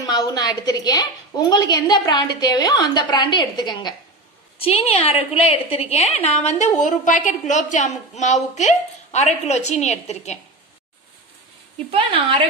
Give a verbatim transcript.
மாவு நான் எடுத்திருக்கேன். உங்களுக்கு எந்த பிராண்டு தேவையோ அந்த பிராண்டு எடுத்துக்கங்க. சீனி அரை கிலோ எடுத்திருக்கேன். நான் வந்து ஒரு பாக்கெட் குலோப் ஜாம் மாவுக்கு அரை கிலோ சீனி எடுத்திருக்கேன். இப்ப நான் அரை